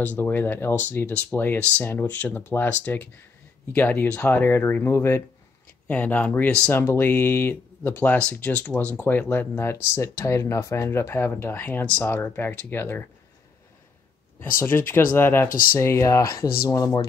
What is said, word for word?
Because of the way that L C D display is sandwiched in the plastic, you got to use hot air to remove it. And on reassembly, the plastic just wasn't quite letting that sit tight enough. I ended up having to hand solder it back together. So just because of that, I have to say uh, this is one of the more